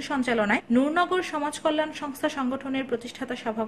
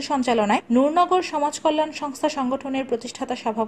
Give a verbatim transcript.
সঞ্চালনায় নূরনগর সমাজ কল্যাণ সংস্থা সংগঠনের প্রতিষ্ঠাতা সভাপতি